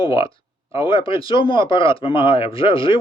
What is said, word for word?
ватт. Але при цьому апарат вимагає вже живлення